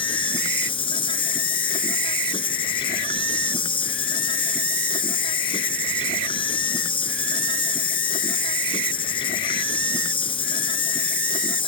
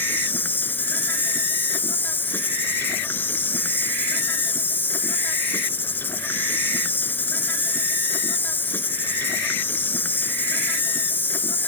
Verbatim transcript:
(no speech)